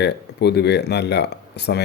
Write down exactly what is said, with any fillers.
പൊതുവെ നല്ല സമയം